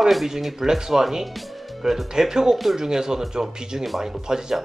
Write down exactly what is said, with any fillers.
팝의 비중이 블랙스완이 그래도 대표곡들 중에서는 좀 비중이 많이 높아지지 않나.